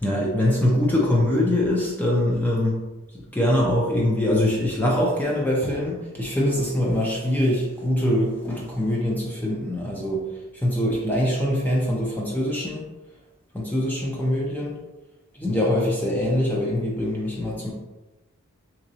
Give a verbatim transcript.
Ja, wenn's 'ne gute Komödie ist, dann, ähm, gerne auch irgendwie also, ich ich lache auch gerne bei Filmen. Ich finde, es ist nur immer schwierig, gute gute Komödien zu finden. Also, ich finde so ich bin eigentlich schon 'n Fan von so französischen französischen Komödien. Die sind ja häufig sehr ähnlich, aber irgendwie bringen die mich immer zum